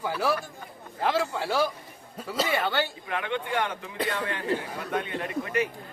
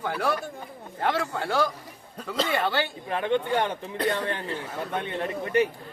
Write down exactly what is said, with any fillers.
రూపాయలు యాభై రూపాయలు తొమ్మిది యాభై ఇప్పుడు అడగొచ్చు కదా తొమ్మిది యాభై అండి పద్నాలుగు అడిగి కొట్టే